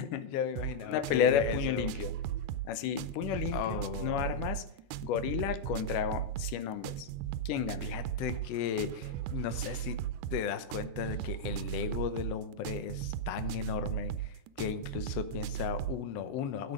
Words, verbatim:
Ya me imaginaba. Una pelea de puño eso. limpio. Así, puño limpio, oh. no armas, gorila contra cien hombres. ¿Quién gana? Fíjate que no sé si te das cuenta de que el ego del hombre es tan enorme que incluso piensa uno, uno,